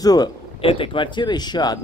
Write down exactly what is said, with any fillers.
Этой квартиры еще одна.